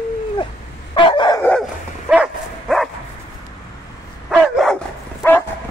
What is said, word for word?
(no speech)